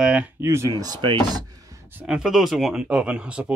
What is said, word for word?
there using the space. And for those who want an oven, I suppose